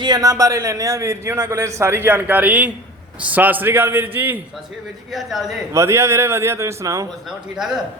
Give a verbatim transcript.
ਜੀ ਇਹਨਾਂ ਬਾਰੇ ਲੈਣੇ ਆ ਵੀਰ ਜੀ ਉਹਨਾਂ ਕੋਲੇ ਸਾਰੀ ਜਾਣਕਾਰੀ। ਸਤਿ ਸ੍ਰੀ ਅਕਾਲ ਵੀਰ ਜੀ। ਸਤਿ ਸ੍ਰੀ ਅਕਾਲ ਵੀਰ ਜੀ, ਕੀ ਹਾਲ ਚਾਲ ਜੀ? ਵਧੀਆ ਵੀਰੇ ਵਧੀਆ, ਤੁਸੀਂ ਸੁਣਾਓ? ਸੁਣਾਓ ਠੀਕ ਠਾਕ?